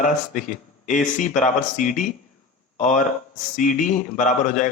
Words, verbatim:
देखिए ए सी बराबर C D और सी डी बराबर हो जाएगा